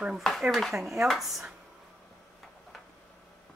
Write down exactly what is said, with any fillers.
room for everything else.